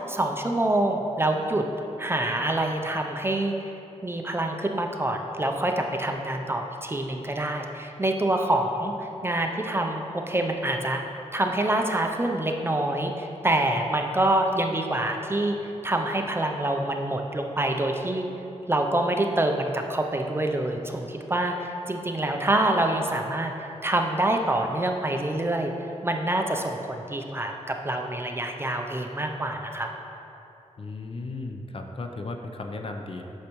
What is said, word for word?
สอง ชั่วโมง แล้วหยุดหาอะไรทำให้มีพลังขึ้นมาก่อน แล้วค่อยกลับไปทำงานต่ออีกทีหนึ่งก็ได้ ในตัวของงานที่ทำ โอเค มันอาจจะทำให้ล่าช้าขึ้นเล็กน้อย แต่มันก็ยังดีกว่าที่ทำให้พลังเรามันหมดลงไป โดยที่เราก็ไม่ได้เติมมันกลับเข้าไปด้วยเลย ผมคิดว่าจริง ๆ แล้วถ้าเรายังสามารถทำได้ต่อเนื่องไปเรื่อย ๆ มันน่าจะส่งผลดีกว่ากับเราในระยะยาวเองมากกว่านะครับ อืม ครับ ก็ถือว่าเป็นคำแนะนำดี